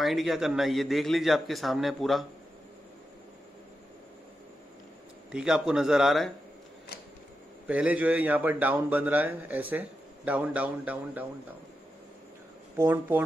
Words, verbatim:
Find क्या करना है ये देख लीजिए, आपके सामने पूरा ठीक है, आपको नजर आ रहा है। पहले जो है यहाँ पर डाउन बन रहा है, ऐसे down down down down down, point point